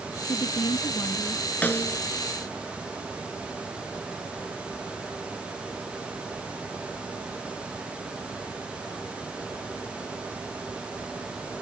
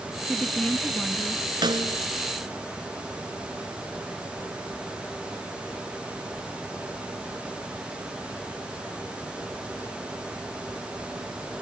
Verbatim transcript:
He began to wonder.